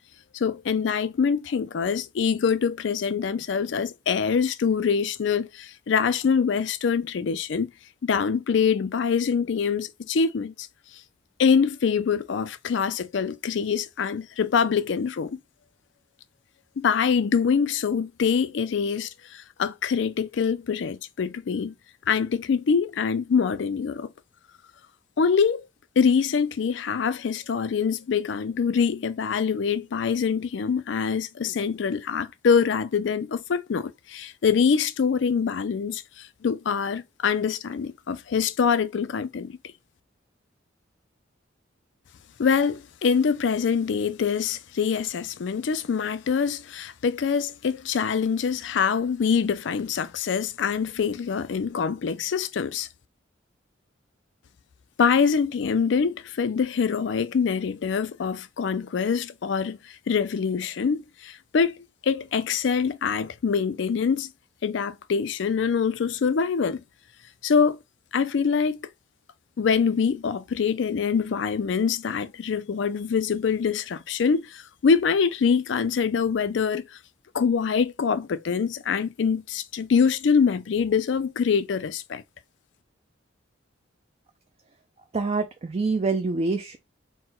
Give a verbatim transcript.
So, Enlightenment thinkers, eager to present themselves as heirs to rational, rational Western tradition, downplayed Byzantium's achievements in favor of classical Greece and Republican Rome. By doing so, they erased a critical bridge between antiquity and modern Europe. Only recently have historians begun to re-evaluate Byzantium as a central actor rather than a footnote, restoring balance to our understanding of historical continuity. Well, in the present day, this reassessment just matters because it challenges how we define success and failure in complex systems. Byzantium didn't fit the heroic narrative of conquest or revolution, but it excelled at maintenance, adaptation, and also survival. So I feel like when we operate in environments that reward visible disruption, we might reconsider whether quiet competence and institutional memory deserve greater respect. That revaluation